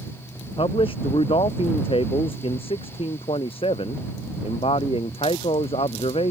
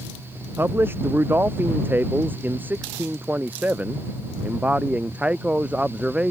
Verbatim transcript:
published the Rudolphine Tables in sixteen twenty-seven, embodying Tycho's observations